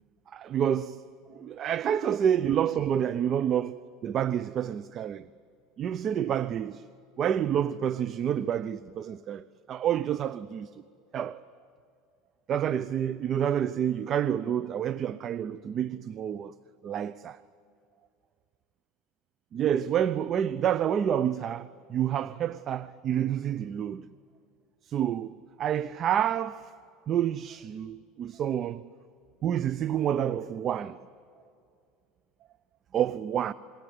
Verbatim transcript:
Uh, because I can't just say you love somebody and you don't love the baggage the person is carrying. You've seen the baggage. When you love the person, you should know the baggage the person is carrying, and all you just have to do is to help. That's why they say, you know, that's why they say you carry your load. I will help you and carry your load to make it more what lighter. Yes, when when that's why when you are with her, you have helped her in reducing the load. So I have no issue with someone who is a single mother of one, of one.